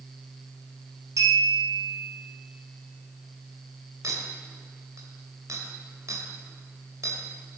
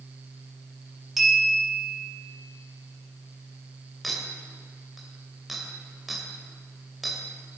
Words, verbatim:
(no speech)